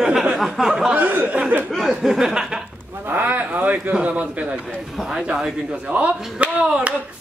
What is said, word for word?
はい、葵くんがまずペナルティー。はい、じゃあ葵くんいきますよ。ご、ろく、